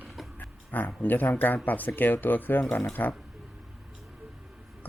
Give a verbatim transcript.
อ่าผมจะทำการปรับสเกลตัวเครื่องก่อนนะครับ